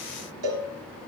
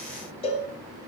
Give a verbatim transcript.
(no speech)